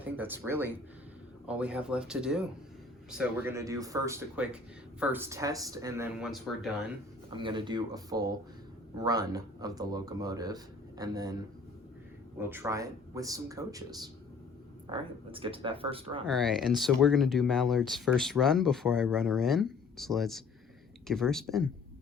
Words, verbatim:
I think that's really all we have left to do. So we're gonna do first a quick first test, and then once we're done, I'm gonna do a full run of the locomotive, and then we'll try it with some coaches. All right, let's get to that first run. All right, and so we're gonna do Mallard's first run before I run her in. So let's give her a spin.